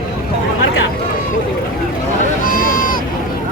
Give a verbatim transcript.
marca.